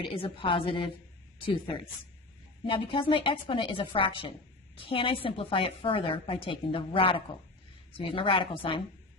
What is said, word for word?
is a positive two-thirds. Now, because my exponent is a fraction, can I simplify it further by taking the radical? So here's my radical sign.